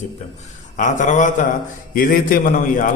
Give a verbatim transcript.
చెప్పాం. ఆ తర్వాత ఏదైతే మనం ఈ